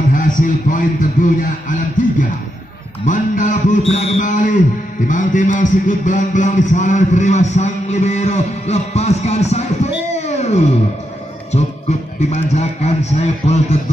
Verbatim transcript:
Hasil poin tentunya alam tiga. Mandala Putra kembali. Timbang-timbang sikut belang-belang di sana diterima sang libero. Lepaskan Saiful. Cukup dimanjakan Saiful tentu.